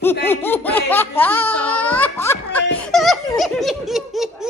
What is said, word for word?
Thank you, baby. This is so